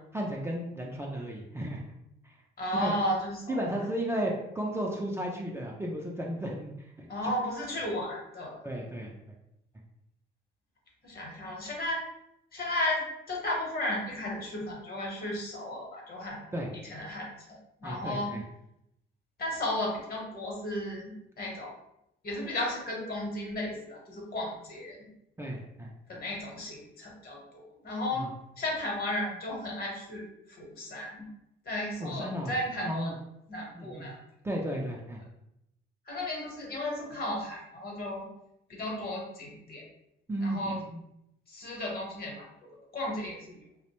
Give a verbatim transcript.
换成跟仁川而已。因为哦，就是基本上是因为工作出差去的啊，并不是真正去。哦，不是去玩的。对对对，我想一下，现在现在就大部分人一开始去可能就会去首尔吧，就汉对，以前的汉城，然后哎对对，但首尔比较多是那种也是比较是跟东京类似啊，就是逛街对，哎的那种行程比较多。然后啊，像台湾人就很爱去釜山，在首尔，釜山哦，在台湾哦，南嗯嗯，部那边。对对对，哎它那边就是因为是靠海，然后就比较多景点，然后嗯嗯嗯，吃的东西也蛮多的，逛街也是有。